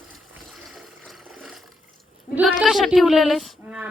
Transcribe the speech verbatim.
दूध कशात ठेवलेलं आहेस?